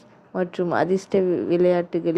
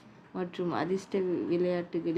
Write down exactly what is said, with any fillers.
மற்றும் அதிர்ஷ்ட விளையாட்டுகளில்